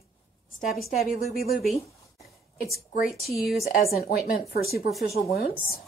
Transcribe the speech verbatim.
Stabby, stabby, looby, looby. It's great to use as an ointment for superficial wounds.